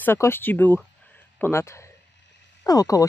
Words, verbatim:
wysokości był ponad no, około